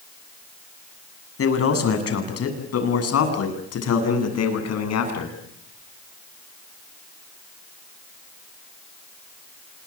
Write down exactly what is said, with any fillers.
They would also have trumpeted, but more softly, to tell him that they were coming after.